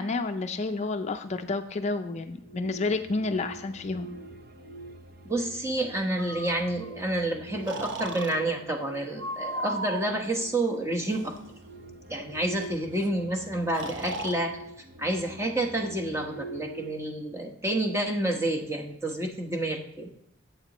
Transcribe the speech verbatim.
نعناع ولا شاي اللي هو الأخضر ده وكده، ويعني بالنسبة لِك مين اللي أحسن فيهم؟ بُصّي، أنا اللي يعني أنا اللي باحب الأكتر بالنعناع طبعًا، الأخضر ده باحسّه رجيم أكتر، يعني عايزة تهضمي مثلًا بعد أكلة، عايزة حاجة تاخدي الأخضر، لكن ال التاني ده المزاج يعني تضبيط الدماغ كده.